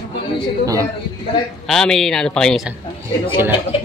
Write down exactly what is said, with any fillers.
Ah, may inaano pa kayong isa. Sila.